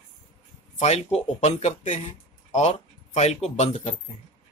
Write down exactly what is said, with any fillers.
File को open करते हैं और फाइल को बंद करते हैं।